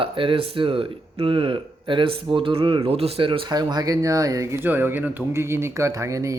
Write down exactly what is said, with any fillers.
엘에스를 엘에스 보드를 로드셀을 사용하겠냐 얘기죠. 여기는 동기기니까 당연히